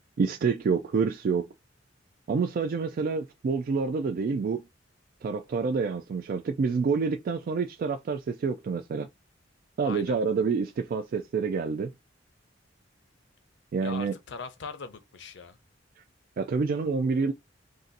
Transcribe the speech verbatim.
İstek yok, hırs yok. Ama sadece mesela futbolcularda da değil, bu taraftara da yansımış artık. Biz gol yedikten sonra hiç taraftar sesi yoktu mesela. Sadece Aynen. arada bir istifa sesleri geldi. Ya Yani artık taraftar da bıkmış ya. ya tabii canım, on bir yıl